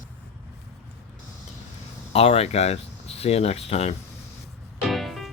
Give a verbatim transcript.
Alright guys, see you next time.